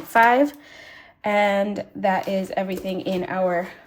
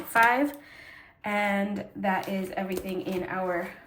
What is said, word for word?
five. And that is everything in our